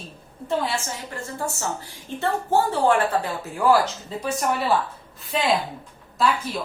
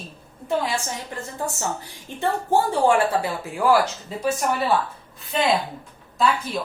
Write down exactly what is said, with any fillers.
Então essa é a representação. Então quando eu olho a tabela periódica, depois você olha lá, ferro, tá aqui, ó.